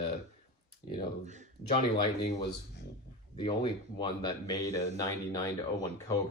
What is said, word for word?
Uh, you know, Johnny Lightning was the only one that made a ninety-nine to oh one Cobra.